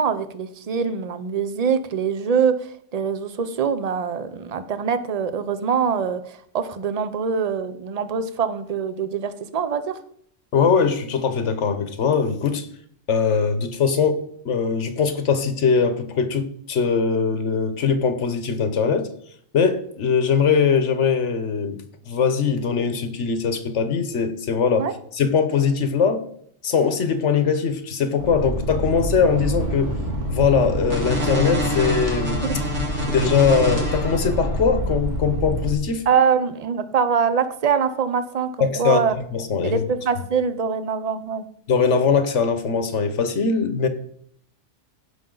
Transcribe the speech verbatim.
avec les films, la musique, les jeux, les réseaux sociaux. Bah, Internet, euh, heureusement, euh, offre de nombreux, de nombreuses formes de, de divertissement, on va dire. Ouais, ouais, je suis tout à fait d'accord avec toi. Écoute, euh, de toute façon, euh, je pense que tu as cité à peu près toutes, euh, le- tous les points positifs d'Internet, mais euh, j'aimerais, j'aimerais, vas-y, donner une subtilité à ce que tu as dit. C'est, c'est voilà, Ouais. ces points positifs-là sont aussi des points négatifs. Tu sais pourquoi? Donc, tu as commencé en disant que, voilà, euh, l'Internet, c'est déjà, tu as commencé par quoi comme, comme point positif? Euh, par euh, l'accès à l'information, comme Accès à quoi euh, l'information, il est plus exactement. facile dorénavant. Ouais. Dorénavant, l'accès à l'information est facile, mais